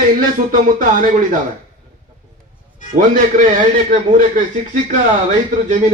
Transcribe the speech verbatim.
ಇಲ್ಲೇ ಸುತ್ತಮುತ್ತ ಆನೆಗಳಿದಾವೆ. ಒಂದ್ ಎಕರೆ, ಎರಡ್ ಎಕರೆ, ಮೂರ್ ಎಕರೆ ಸಿಕ್ಕ ಸಿಕ್ಕ ರೈತರು ಜಮೀನು